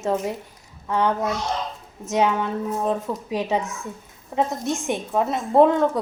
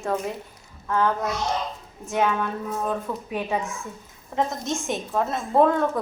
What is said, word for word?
তবে আবার যে আমার ওর ফুপ্পি এটা দিছে, ওটা তো দিছে বললো